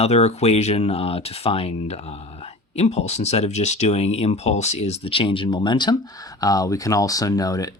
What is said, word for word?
another equation uh, to find uh, impulse. Instead of just doing impulse is the change in momentum, uh, we can also note it